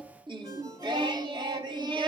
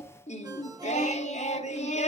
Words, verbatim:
(no speech)